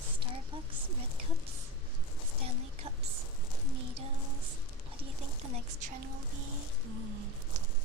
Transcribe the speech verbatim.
Starbucks, red cups, Stanley cups, Needles. What do you think the next trend will be? Hmm.